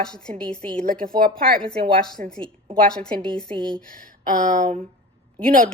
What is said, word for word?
Washington, D C, looking for apartments in Washington, Washington, D C, um, you know,